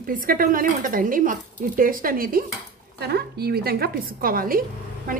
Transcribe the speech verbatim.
పిసకటంలోనే ఉంటుందండి ఈ టేస్ట్ అనేది. సరే ఈ విధంగా పిసుక్కోవాలి.